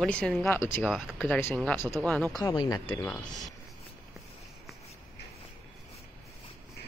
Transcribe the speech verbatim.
上り線が内側、下り線が外側のカーブになっております。